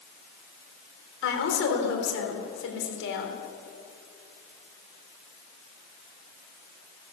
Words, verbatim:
"I also will hope so," said Missus Dale.